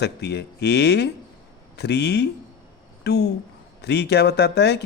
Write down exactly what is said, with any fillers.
सकती है। ए three to, three क्या बताता है कि